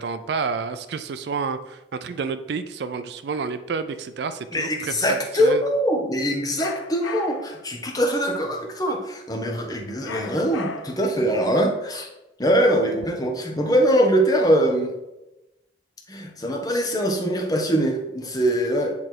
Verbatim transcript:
t'attends pas à ce que ce soit un, un truc d'un autre pays qui soit vendu souvent dans les pubs, et cetera. C'est Mais toujours très traditionnel. exactement, mais exactement. Je suis tout à fait d'accord avec toi. Non mais vra- ex- vraiment, tout à fait. Alors là, ouais, non mais complètement. Donc ouais, non, l'Angleterre, euh, ça m'a pas laissé un souvenir passionné. C'est ouais.